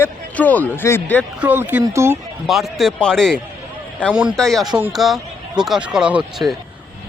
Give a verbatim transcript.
Death troll সেই death troll কিন্তু বাড়তে পারে এমনটাই আশঙ্কা প্রকাশ করা হচ্ছে।